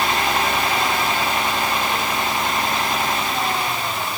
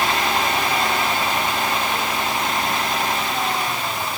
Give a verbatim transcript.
(no speech)